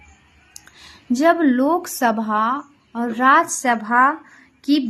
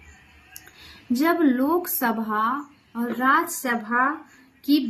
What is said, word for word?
जब लोकसभा और राज्यसभा की